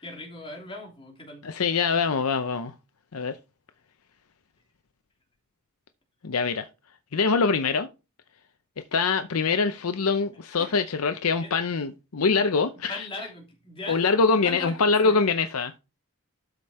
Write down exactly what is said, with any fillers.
Qué rico, a ver, veamos, pues, ¿qué tal? Sí, ya, vamos, vamos, vamos. A ver. Ya, mira. Aquí tenemos lo primero. Está primero el footlong sausage roll, que es un pan muy largo. Pan largo, ya. Un largo con vienesa, un pan largo con vienesa.